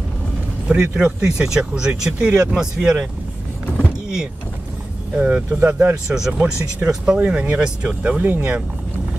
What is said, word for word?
При трех тысячах уже четыре атмосферы. И э, туда дальше уже больше четырёх с половиной не растет давление.